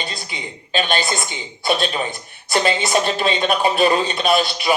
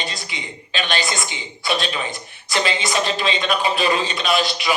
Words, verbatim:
की एनालिसिस की subject wise से मैं इस सब्जेक्ट में इतना कमजोर हूँ, इतना स्ट्रॉन्ग